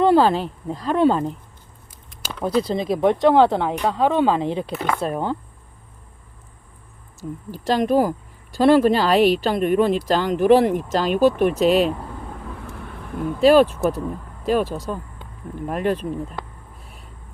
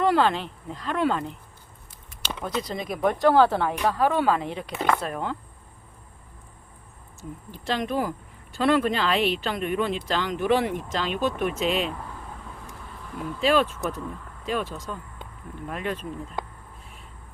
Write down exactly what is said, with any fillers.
하루 만에 네, 하루 만에 어제 저녁에 멀쩡하던 아이가 하루 만에 이렇게 됐어요. 음, 입장도 저는 그냥 아예 입장도 이런 입장, 누런 입장 이것도 이제 음, 떼어주거든요. 떼어줘서 음, 말려줍니다.